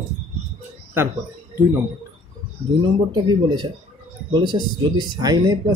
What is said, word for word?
তারপর দুই নম্বরটা দুই নম্বরটা কি বলেছে বলেছে যদি sin a plus